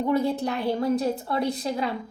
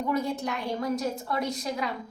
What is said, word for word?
गूळ घेतला आहे, म्हणजेच अडीचशे ग्राम.